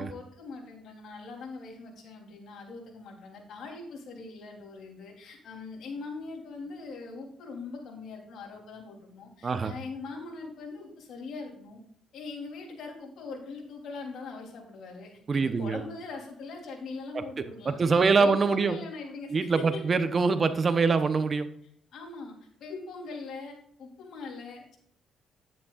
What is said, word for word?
அவங்க ஒத்துக்க மாட்டேன்றாங்க. நான் நல்லாதாங்க வேக வச்சேன் அப்டின்னா, அது ஒத்துக்க மாட்றாங்க. தாளிப்பு சரியில்லன்ற ஒரு இது. அம் எங்க மாமியாருக்கு வந்து உப்பு ரொம்ப கம்மியா இருக்கணும். அரை உப்பு தான் போட்டுருக்கணும். அ ஆஹா. எங்க மாமனாருக்கு வந்து உப்பு சரியா இருக்கணும். எ எங்க வீட்டுக்காரருக்கு உப்பு ஒரு கிள்ளு தூக்கலா இருந்தா தான் அவர் சாப்பிடுவாரு. இது புரியுதுங்க. குழம்பு, ரசத்துல, சட்னிலலாம் போட்டு பத்து, குடுக்கலாம். பத்து சமையலா பண்ண முடியும்? வெண்பொங்கல்ல நான் எப்படிங்க வீட்ல பத்து பேர் இருக்கும்போது பத்து சமையலா பண்ண முடியும்? ஆமா. வெண்பொங்கல்ல, உப்புமால